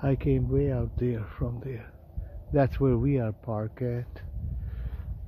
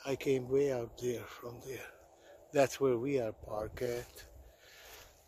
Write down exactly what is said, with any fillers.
I came way out there from there. That's where we are parked at.